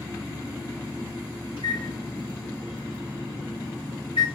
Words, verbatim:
(no speech)